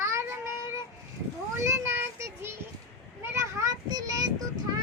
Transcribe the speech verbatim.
मेरे भोलेनाथ जी मेरा हाथ ले तू था।